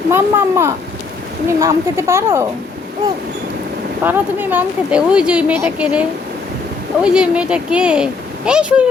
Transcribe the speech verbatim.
মাম্মা মা তুমি মাম খেতে পারো পারো তুমি মাম খেতে? ওই যে ওই মেয়েটা কে রে? ওই যে মেয়েটা কে? এই